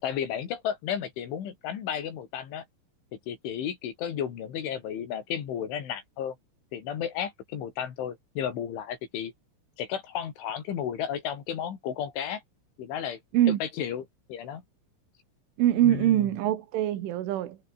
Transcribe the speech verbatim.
Tại vì bản chất á, nếu mà chị muốn đánh bay cái mùi tanh á thì chị chỉ chỉ có dùng những cái gia vị mà cái mùi nó nặng hơn thì nó mới át được cái mùi tanh thôi. Nhưng mà bù lại thì chị sẽ có thoang thoảng cái mùi đó ở trong cái món của con cá, thì đó là Ừ. em phải chịu vậy đó. Ừ, ừ, ừ, ok, hiểu rồi.